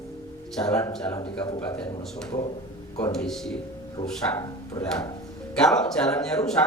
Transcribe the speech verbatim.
jalan-jalan di Kabupaten Wonosobo kondisi rusak berat. Kalau jalannya rusak,